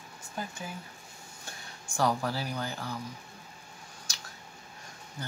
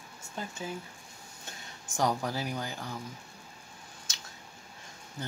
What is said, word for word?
expecting. So, but anyway, um,